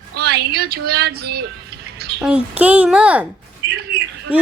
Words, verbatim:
어, 알려줘야지. 이 게임은